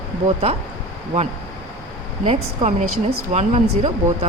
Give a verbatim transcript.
both are one. Next combination is one one zero, both are